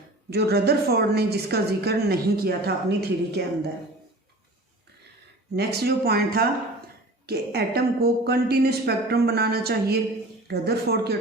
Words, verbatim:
जो रदरफोर्ड ने जिसका जिक्र नहीं किया था अपनी थ्योरी के अंदर। नेक्स्ट जो पॉइंट था कि एटम को कंटिन्यूस स्पेक्ट्रम बनाना चाहिए, रदरफोर्ड के